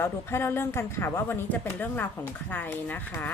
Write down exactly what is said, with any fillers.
เราดูไพ่เล่าเรื่องกันค่ะว่าวันนี้จะเป็นเรื่องราวของใครนะคะ